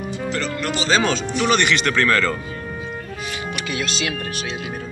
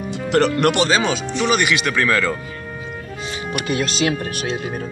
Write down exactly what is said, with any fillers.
Pero no podemos. Tú lo dijiste primero. Porque yo siempre soy el primero.